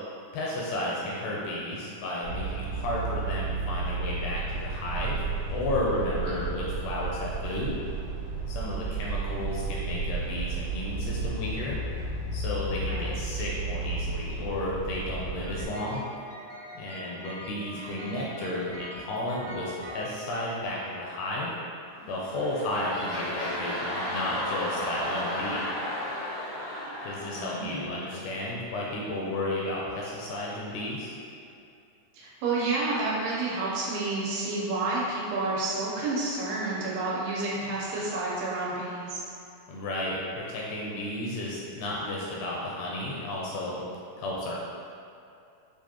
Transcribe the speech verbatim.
Pesticides can hurt bees by making it hard for them to find their way back to the hive or remember which flowers have food. Some of the chemicals can make a bee's immune system weaker, so they can get sick more easily or they don't live as long. And when bees bring nectar and pollen with pesticides back to the hive, the whole hive can be affected, not just that one bee. Does this help you understand why people worry about pesticides and bees? Well, yeah, that really helps me see why people are so concerned about using pesticides around bees. Right, protecting bees is not just about the honey, it also helps our